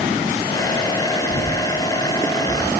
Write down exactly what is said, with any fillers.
(no speech)